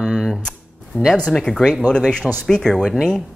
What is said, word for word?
Um, Nevs would make a great motivational speaker, wouldn't he?